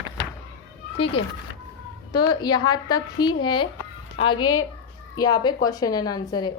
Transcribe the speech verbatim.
ठीक है, तो यहाँ तक ही है। आगे यहाँ पे क्वेश्चन एंड आंसर है।